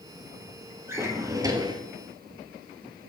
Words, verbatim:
(no speech)